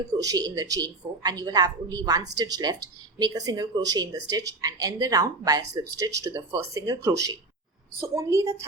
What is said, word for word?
crochet in the chain four and you will have only one stitch left. Make a single crochet in the stitch and end the round by a slip stitch to the first single crochet. So only the